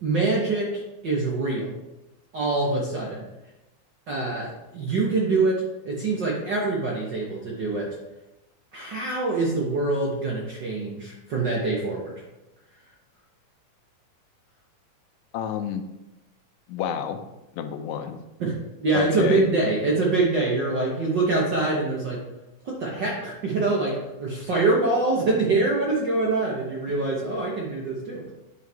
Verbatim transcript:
magic is real all of a sudden. Uh, you can do it. It seems like everybody's able to do it. How is the world going to change from that day forward? Um, wow, number one. Yeah, it's okay. a big day. It's a big day. You're like, you look outside and there's like, what the heck? You know, like there's fireballs in the air. What is going on? And you realize, oh, I can do this too.